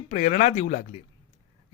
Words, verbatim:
प्रेरणा देऊ लागले.